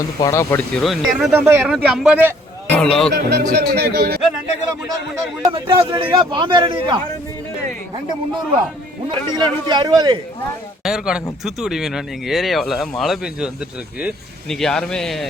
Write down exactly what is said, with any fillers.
வந்து பாடா படிச்சிரும். இருநூத்தி இருநூத்தி ஐம்பது தூத்துக்குடி மீன் எங்க ஏரியாவில் மழை பெஞ்சு வந்துட்டு இருக்கு. இன்னைக்கு யாருமே